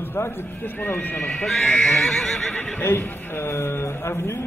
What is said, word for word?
Qui, qu'est-ce qu'on a aussi à notre tête? On a quand même eight euh, Avenue.